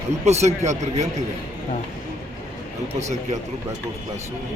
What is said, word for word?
ಅಲ್ಪಸಂಖ್ಯಾತರಿಗೆ ಅಂತಿದೆ. ಅಲ್ಪಸಂಖ್ಯಾತರು, ಬ್ಯಾಕ್ವರ್ಡ್ ಕ್ಲಾಸು